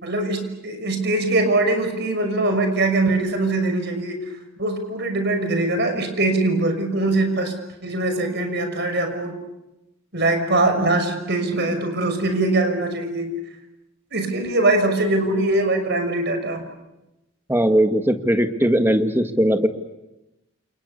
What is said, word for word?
मतलब इस स्टेज के अकॉर्डिंग उसकी मतलब हमें क्या-क्या मेडिसिन उसे देनी चाहिए, वो तो पूरे डिपेंड करेगा ना स्टेज के ऊपर कि कौन से फर्स्ट स्टेज में, सेकंड या थर्ड या फोर्थ, लाइक पा लास्ट स्टेज पे है तो फिर उसके लिए क्या करना चाहिए। इसके लिए भाई सबसे ज़रूरी है भाई प्राइमरी डाटा। हाँ, वही जैसे प्रेडिक्टिव एनालिसिस करना पड़ता है।